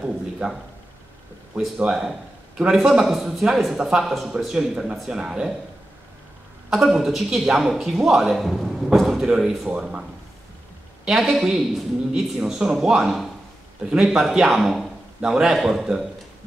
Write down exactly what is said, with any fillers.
pubblica, questo è, che una riforma costituzionale è stata fatta su pressione internazionale, a quel punto ci chiediamo chi vuole questa ulteriore riforma. E anche qui gli indizi non sono buoni, perché noi partiamo da un report